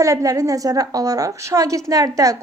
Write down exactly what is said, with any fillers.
tələbləri nəzərə alaraq şagirdlərdə